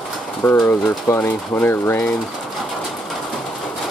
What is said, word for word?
Burros are funny when it rains.